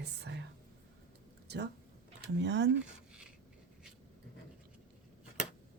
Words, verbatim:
했어요. 그죠? 하면